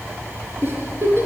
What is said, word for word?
(no speech)